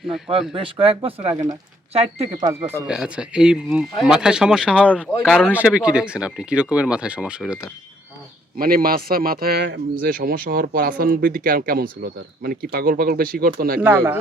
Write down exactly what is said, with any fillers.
না কয়েক বেশ কয়েক বছর আগে না, চার থেকে পাঁচ বছর। আচ্ছা, এই মাথায় সমস্যা হওয়ার কারণ হিসেবে কি দেখছেন আপনি? কি রকমের মাথায় সমস্যা হলো তার? মানে মাথা মাথায় যে সমস্যা হওয়ার পর আচরণবিধি কেমন ছিল তার? মানে কি পাগল পাগল বেশি করতো নাকি? না না